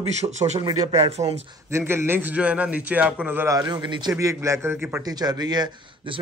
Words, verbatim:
भी social media platforms जिनके links जो है ना नीचे आपको नजर आ रहे होंगे, नीचे भी एक ब्लैक कलर की पट्टी चल रही है जिसमें